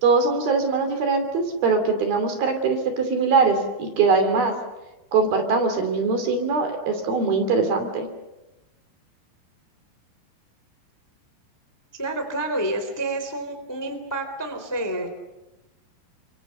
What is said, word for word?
todos somos seres humanos diferentes, pero que tengamos características similares y que además compartamos el mismo signo es como muy interesante. Claro, claro, y es que es un, un impacto, no sé,